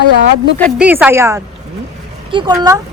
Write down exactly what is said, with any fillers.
Sayad, look at this, Sayad. Hmm? কি করলা?